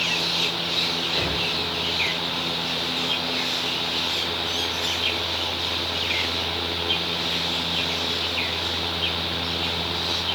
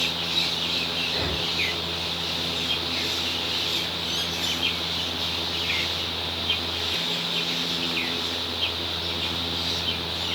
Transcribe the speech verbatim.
(no speech)